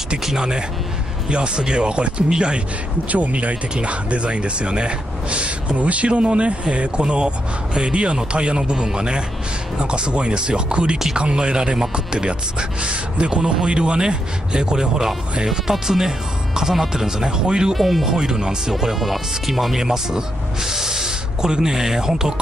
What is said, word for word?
的なね。いや、すげえわ。これ、未来、超未来的なデザインですよね。この後ろのね、えー、この、えー、リアのタイヤの部分がね、なんかすごいんですよ。空力考えられまくってるやつ。で、このホイールはね、えー、これほら、えー、ふたつね、重なってるんですよね。ホイールオンホイールなんですよ。これほら、隙間見えます？これね、本当